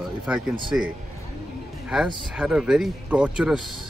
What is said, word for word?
if I can say, has had a very torturous